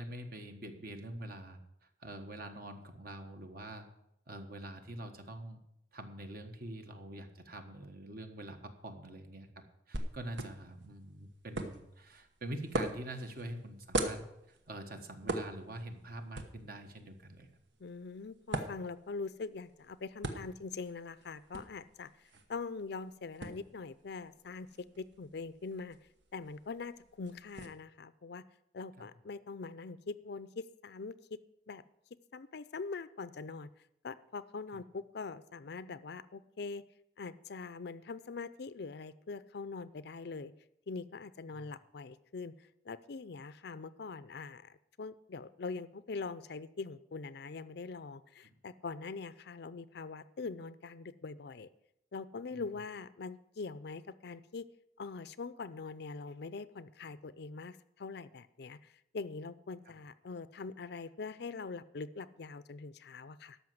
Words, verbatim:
ไม่ไปเบียดเบียนเรื่องเวลา เอ่อ เวลานอนของเรา หรือว่า เอ่อ เวลาที่เราจะต้องทำในเรื่องที่เราอยากจะทำ หรือเรื่องเวลาพักผ่อน อะไรอย่างเงี้ยครับ ก็น่าจะ อืม เป็น เป็นวิธีการที่น่าจะช่วยให้คุณสามารถ เอ่อ จัดสรรเวลา หรือว่าเห็นภาพมากขึ้นได้เช่นเดียวกันเลยครับ อืม พอฟังแล้วก็รู้สึกอยากจะเอาไปทำตามจริง ๆ นั่นแหละค่ะ ก็อาจจะต้องยอมเสียเวลานิดหน่อย เพื่อสร้างเช็กลิสต์ของตัวเองขึ้นมา แต่มันก็น่าจะคุ้มค่านะคะ เพราะว่าเรากคร็ับ ไม่ต้องมานั่งคิดวนคิดซ้ำ คิดแบบคิดซ้ำไปซ้ำมาก่อนจะนอน ก็พอเข้านครับ อนปุ๊บ ก็สามารถแบบว่า โอเค อาจจะเหมือนทำสมาธิ หรืออะไรเพื่อเข้านอนไปได้เลย ทีนี้ก็อาจจะนอนหลับไวขึ้น แล้วที่อย่างเงี้ยค่ะ เมื่อก่อน อ่า ช่วง เดี๋ยวเรายังต้องไปลองใช้วิธีของคุณอะนะ ยังไม่ได้ลอง อืม แต่ก่อนหน้าเนี้ยค่ะ เรามีภาวะตื่นนอนกลางดึกบ่อย ๆ เราก็ไม่รู้วอืม ่ามันเกี่ยวไหมกับการที่ เอ่อ ช่วงก่อนนอนเนี่ยเราไม่ได้ผ่อนคลายตัวเองมากสักเท่าไรแบบเนี้ย อย่างงี้เราควรจครัะ บ เอ่อ ทำอะไรเพื่อให้เราหลับลึกหลับยาวจนถึงเช้าอะค่ะ?